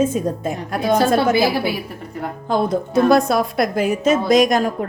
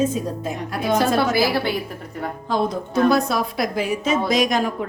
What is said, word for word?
ಸಿಗುತ್ತೆ ಅಥವಾ ಸ್ವಲ್ಪ ಬೇಗ ಬೇಯುತ್ತೆ ಪ್ರತಿಭಾ. ಹೌದು, ತುಂಬಾ ಸಾಫ್ಟ್ ಆಗಿ ಬೇಯುತ್ತೆ, ಬೇಗನೂ ಕೂಡ